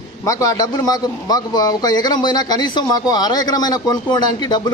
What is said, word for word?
మాకు ఆ డబ్బులు మాకు మాకు ఒక ఎకరం పోయినా కనీసం మాకు అర ఎకరమైన కొనుక్కోవడానికి డబ్బులు